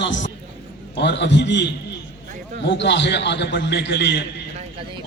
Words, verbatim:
और अभी भी मौका है आगे बढ़ने के लिए।